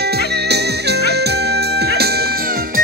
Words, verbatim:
(no speech)